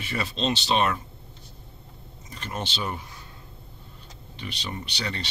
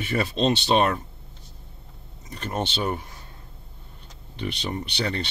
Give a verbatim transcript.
If you have OnStar, you can also do some settings